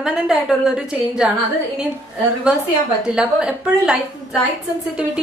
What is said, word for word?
Permanent ആയിട്ടുള്ള ഒരു change ആണ്. അത് ഇനി റിവേഴ്സ് ചെയ്യാൻ പറ്റില്ല. അപ്പൊ എപ്പോഴും ലൈറ്റ് ലൈറ്റ് സെൻസിറ്റിവിറ്റി